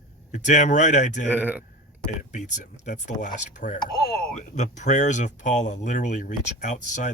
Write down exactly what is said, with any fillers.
You're damn right I did. And it beats him. That's the last prayer. The prayers of Paula literally reach outside